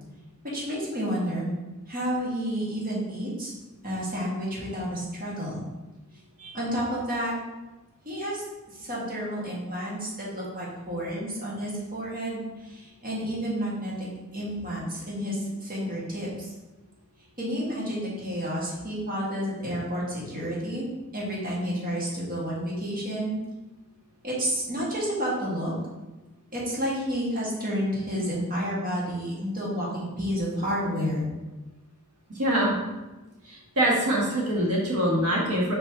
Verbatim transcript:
Which makes me wonder how he even eats a sandwich without a struggle. On top of that, he has subdermal implants that look like horns on his forehead and even magnetic implants in his fingertips. Can you imagine the chaos he causes at airport security every time he tries to go on vacation? It's not just about the look, it's like he has turned his entire body into a walking piece of hardware. Yeah, that sounds like a literal nightmare for